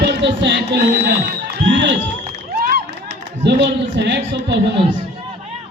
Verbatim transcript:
जबरदस्त हैक होगा धीरज, जबरदस्त हैक्स ऑफ परफॉर्मेंस।